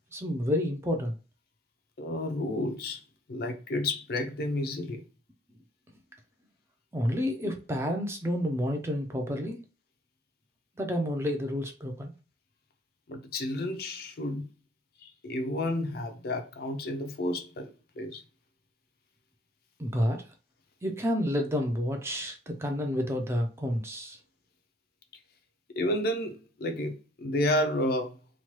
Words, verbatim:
It's very important. Uh, rules like kids break them easily. Only if parents don't monitoring properly, that time only the rules broken. But the children should even have the accounts in the first place. But you can let them watch the content without the accounts. Even then, like they are uh,